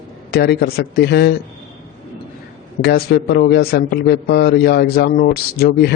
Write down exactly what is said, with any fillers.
तैयारी कर सकते हैं। गैस पेपर हो गया, सैम्पल पेपर या एग्ज़ाम नोट्स जो भी है